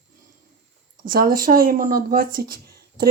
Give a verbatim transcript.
Залишаємо на двадцять